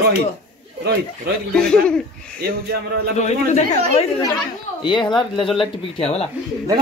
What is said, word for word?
रोहित रोहित रोहित गुडी देखा ये हो जे हमरा रोहित देखा रोहित ये हला जो इलेक्ट्रिक ठीक होला।